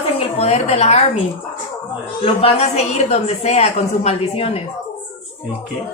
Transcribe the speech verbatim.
en el poder de la Army, los van a seguir donde sea con sus maldiciones. ¿El qué?